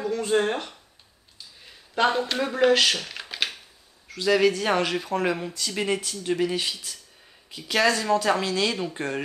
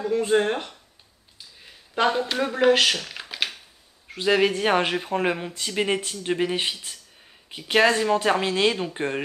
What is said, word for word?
bronzer. Par contre le blush, je vous avais dit, hein, je vais prendre le, mon petit Benetton de Benefit qui est quasiment terminé, donc euh,